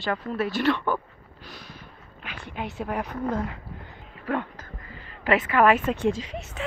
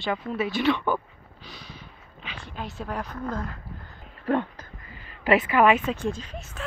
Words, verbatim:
Já afundei de novo. Aí você vai afundando. Pronto. Pra escalar isso aqui é difícil, tá?